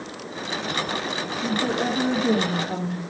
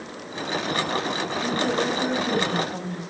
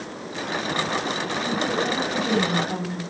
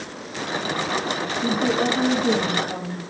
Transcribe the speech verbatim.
Itu kan